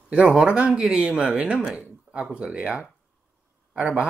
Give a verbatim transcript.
ඒක හොරගම් කිරීම වෙනම අකුසලයක්. අර